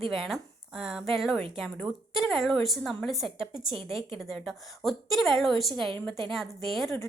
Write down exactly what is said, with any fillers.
ഇത് വേണം വെള്ളം ഒഴിക്കാൻ വേണ്ടി. ഒത്തിരി വെള്ളം ഒഴിച്ച് നമ്മൾ സെറ്റപ്പ് ചെയ്തേക്കരുത് കേട്ടോ. ഒത്തിരി വെള്ളം ഒഴിച്ച് കഴിയുമ്പോഴത്തേനെ അത് വേറൊരു